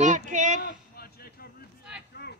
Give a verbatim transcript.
Kick.